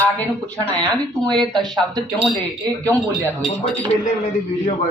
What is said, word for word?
आगे ਨੂੰ ਪੁੱਛਣ ਆਇਆ ਵੀ ਤੂੰ ਇਹ ਸ਼ਬਦ ਕਿਉਂ ਲੈ ਇਹ ਕਿਉਂ ਬੋਲਿਆ ਤੂੰ